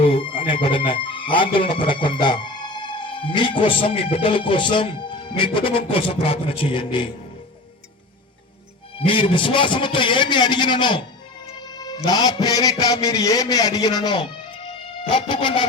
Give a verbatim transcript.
అనేబడిన ఆందోళన పడకుండా మీకోసం, మీ బిడ్డల కోసం, మీ కుటుంబం కోసం ప్రార్థన చేయండి. మీరు విశ్వాసంతో ఏమి అడిగిననో, నా పేరిట మీరు ఏమి అడిగిననో తప్పకుండా